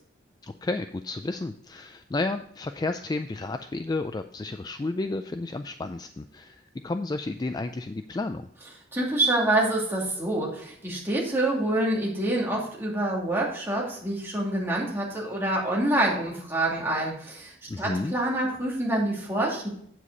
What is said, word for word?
Okay, gut zu wissen. Naja, Verkehrsthemen wie Radwege oder sichere Schulwege finde ich am spannendsten. Wie kommen solche Ideen eigentlich in die Planung? Typischerweise ist das so. Die Städte holen Ideen oft über Workshops, wie ich schon genannt hatte, oder Online-Umfragen ein. Mhm. Stadtplaner prüfen dann die Vorschläge